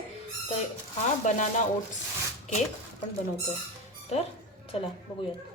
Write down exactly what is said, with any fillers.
तर हा banana oats cake आपण बनवतो. तर चला बघूयात.